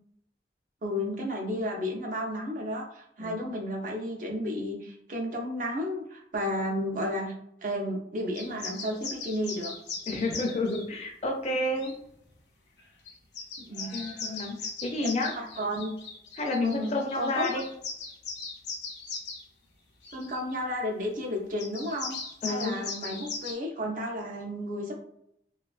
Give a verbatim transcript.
Ừ, cái này đi là biển là bao nắng rồi đó. Hai đứa Ừ. mình là phải đi chuẩn bị kem chống nắng và gọi là em, đi biển mà làm sao thiếu bikini được. Ok. Ừ. Kem chống nắng thế thì nhá, À, còn hay là mình ừ, phân công nhau còn ra thuốc đi. phân công nhau ra để, để chia lịch trình đúng không? Hay Ừ. là mày book vé còn tao là người sắp